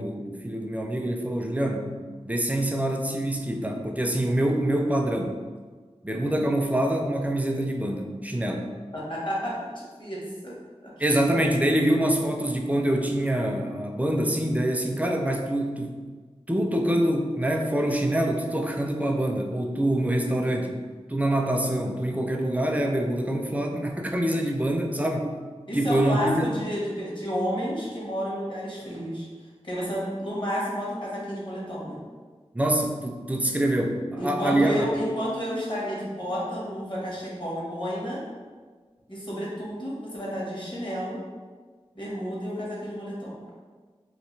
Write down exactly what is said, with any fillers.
o filho do meu amigo, ele falou, Juliano, decência na hora de se vestir, tá? Porque assim, o meu, o meu padrão, bermuda camuflada, uma camiseta de banda, chinelo. Difícil. Exatamente, daí ele viu umas fotos de quando eu tinha a banda, assim, daí assim, cara, mas tu, tu, tu tocando, né, fora o chinelo, tu tocando com a banda, ou tu no restaurante, tu na natação, tu em qualquer lugar, é a bermuda camuflada, a camisa de banda, sabe? Isso é um clássico de, de, de homens que moram em lugares frios. Porque aí você, no máximo, bota um casaquinho de moletom, né? Nossa, tu, tu descreveu. Enquanto, Aliás, eu, enquanto eu estaria de bota, luva, cachecol e boina, e sobretudo, você vai estar de chinelo, bermuda e um casaquinho de moletom.